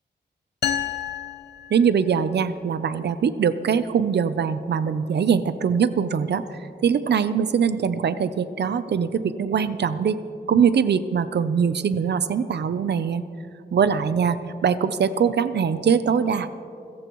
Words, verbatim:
Nếu như bây giờ nha, là bạn đã biết được cái khung giờ vàng mà mình dễ dàng tập trung nhất luôn rồi đó, thì lúc này mình sẽ nên dành khoảng thời gian đó cho những cái việc nó quan trọng đi, cũng như cái việc mà cần nhiều suy nghĩ rất là sáng tạo luôn nè. Với lại nha, bạn cũng sẽ cố gắng hạn chế tối đa